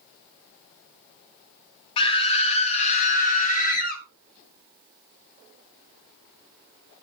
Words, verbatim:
(no speech)